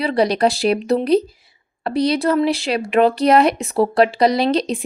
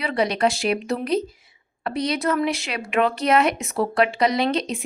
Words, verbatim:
और गले का शेप दूंगी। अभी ये जो हमने शेप ड्रॉ किया है इसको कट कर लेंगे। इसी